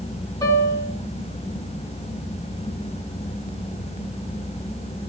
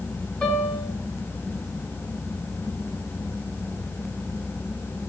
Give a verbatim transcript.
(no speech)